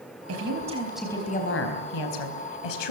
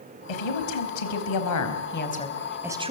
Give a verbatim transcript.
If you attempt to give the alarm, he answered, as true